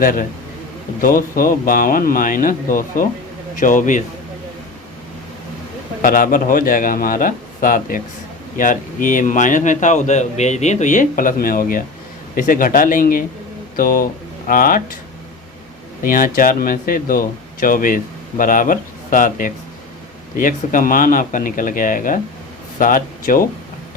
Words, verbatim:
इधर दो सौ बावन माइनस दो सौ चौबीस बराबर हो जाएगा हमारा सात एक्स। यार ये माइनस में था, उधर भेज दिए तो ये प्लस में हो गया। इसे घटा लेंगे तो आठ, तो यहाँ चार में से दो, चौबीस बराबर सात एक्स। तो एक्स का मान आपका निकल के आएगा सात चौक